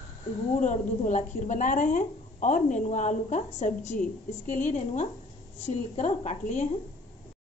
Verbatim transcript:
गुड़ और दूध वाला खीर बना रहे हैं और नेनुआ आलू का सब्जी। इसके लिए नेनुआ छिल कर काट लिए हैं।